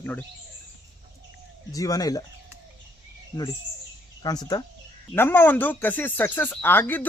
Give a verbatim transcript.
ನೋಡಿ, ಜೀವನೇ ಇಲ್ಲ ನೋಡಿ, ಕಾಣಿಸುತ್ತಾ? ನಮ್ಮ ಒಂದು ಕಸಿ ಸಕ್ಸಸ್ ಆಗಿದ್ದು